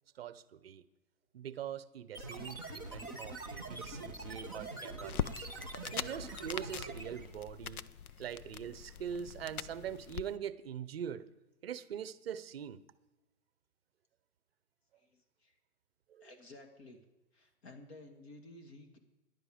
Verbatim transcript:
starts today because it doesn't depend on any C G I or camera tricks. He just uses real body, like real skills, and sometimes even get injured. It is finished the scene. Exactly. And the injuries he